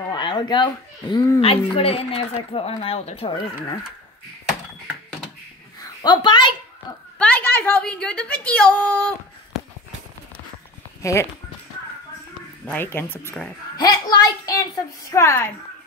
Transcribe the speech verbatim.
a while ago. Mm. I just put it in there so I could put one of my older toys in there. Well, bye! Bye, guys! Hope you enjoyed the video! Hit like and subscribe. Hit like and subscribe.